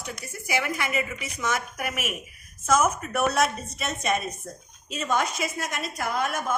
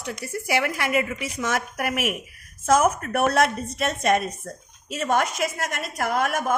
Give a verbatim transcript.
వచ్చేసి seven hundred rupees మాత్రమే. Soft డోలా digital saris. ఇది వాష్ చేసినా కానీ చాలా బాగా